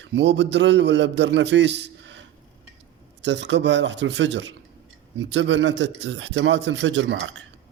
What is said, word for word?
مو بدرل ولا بدرنفيس تثقبها راح تنفجر، انتبه ان انت احتمال تنفجر معك.